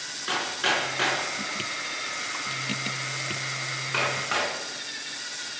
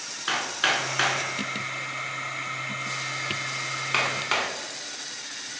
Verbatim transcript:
(no speech)